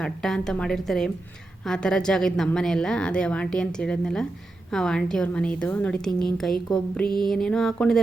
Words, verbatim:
ಅಟ್ಟ ಅಂತ ಮಾಡಿರ್ತಾರೆ ಆ ಥರ ಜಾಗ ಇದು ನಮ್ಮ ಮನೆ ಅಲ್ಲ, ಅದೇ ಆಂಟಿ ಅಂತ ಹೇಳಿದ್ನಲ್ಲ ಆ ಆಂಟಿಯವ್ರ ಮನೆ ಇದು. ನೋಡಿ ತೆಂಗಿನಕಾಯಿ, ಕೊಬ್ಬರಿ ಏನೇನೋ ಹಾಕ್ಕೊಂಡಿದ್ದಾರೆ.